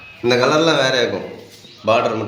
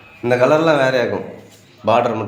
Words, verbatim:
இந்த கலர்லாம் வேறையாகும் பார்டர் மட்டும்.